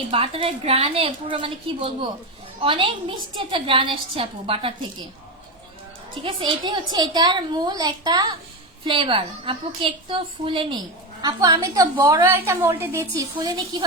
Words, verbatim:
এই বাটারের গ্রানে পুরো মানে কি বলবো অনেক মিষ্টি একটা গ্রান আসছে আপু বাটার থেকে। ঠিক আছে, এটাই হচ্ছে এটার মূল একটা ফ্লেভার। আপু কেক তো ফুলেনি আপু, আমি তো বড় একটা মোল্ডে দিয়েছি, ফুলেনি কি